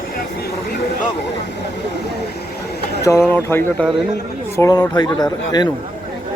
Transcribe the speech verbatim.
ਚੌਦਾਂ ਨੌ ਅਠਾਈ ਦਾ ਟਾਇਰ ਇਹਨੂੰ, ਸੋਲਾਂ ਨੌ ਅਠਾਈ ਦਾ ਟਾਇਰ ਇਹਨੂੰ।